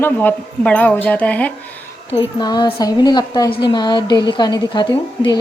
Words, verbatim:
ना बहुत बड़ा हो जाता है तो इतना सही भी नहीं लगता है, इसलिए मैं डेली का नहीं दिखाती हूँ। डेली